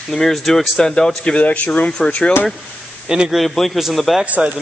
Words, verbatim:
The mirrors do extend out to give you the extra room for a trailer. Integrated blinkers in the back side.